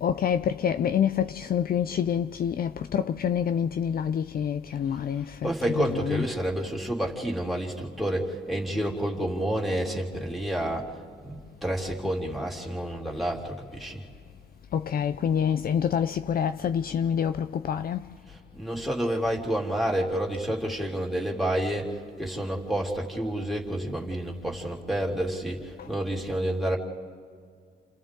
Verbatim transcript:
Ok, perché beh, in effetti ci sono più incidenti e purtroppo più annegamenti nei laghi che, che al mare, in Poi fai effetti. conto che lui sarebbe sul suo barchino, ma l'istruttore è in giro col gommone, è sempre lì a tre secondi massimo uno dall'altro, capisci? Ok, quindi è in, è in totale sicurezza, dici non mi devo preoccupare? Non so dove vai tu al mare, però di solito scelgono delle baie che sono apposta chiuse, così i bambini non possono perdersi, non rischiano di andare